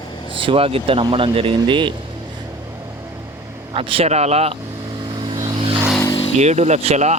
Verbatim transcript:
శివాగిత్త నమ్మడం జరిగింది. అక్షరాల ఏడు లక్షల